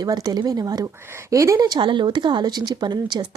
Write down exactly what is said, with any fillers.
వారు తెలివైన వారు. ఏదైనా చాలా లోతుగా ఆలోచించి పనులను చేస్తారు.